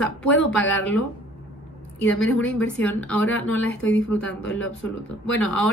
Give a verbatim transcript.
sea, puedo pagarlo y también es una inversión. Ahora no la estoy disfrutando en lo absoluto. Bueno, ahora